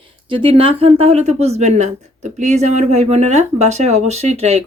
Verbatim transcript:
যদি না খান তাহলে তো বুঝবেন না। তো প্লিজ আমার ভাই বোনেরা বাসায় অবশ্যই ট্রাই